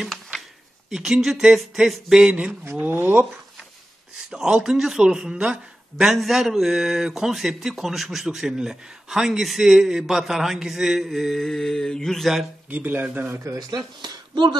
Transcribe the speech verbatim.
İkinci test, test B'nin hop işte altıncı sorusunda benzer e, konsepti konuşmuştuk seninle. Hangisi batar, hangisi e, yüzer gibilerden arkadaşlar. Burada